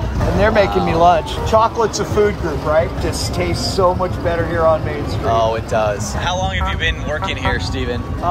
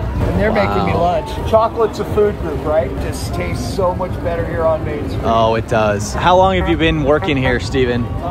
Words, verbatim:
And they're making me lunch. Chocolate's a food group, right? Just tastes so much better here on Main Street. Oh, it does. How long have you been working here, Steven?